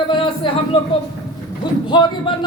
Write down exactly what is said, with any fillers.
वजह से हम लोग को भोगी बनना